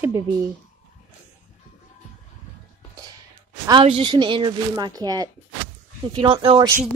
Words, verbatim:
Hey, baby. I was just going to interview my cat. If you don't know where she's